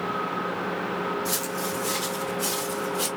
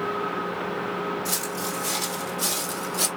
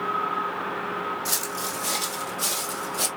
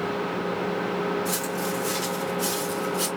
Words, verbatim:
(no speech)